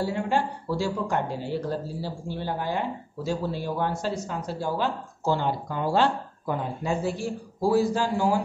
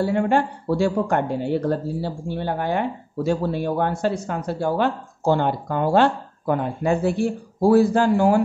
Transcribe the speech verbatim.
लेना बेटा, उदयपुर काट देना, ये गलत बुकिंग में लगाया है, उदयपुर नहीं होगा आंसर, इसका आंसर क्या होगा कोणार्क, कहाँ होगा कोणार्क। नेक्स्ट देखिए, हु इज द नॉन